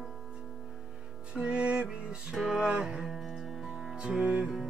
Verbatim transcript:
to be swept to